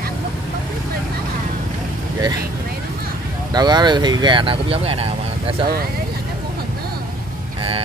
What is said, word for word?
Vậy đâu có thì gà nào cũng giống gà nào mà đa số.